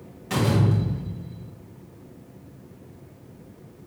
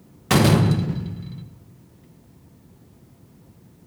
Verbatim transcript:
(no speech)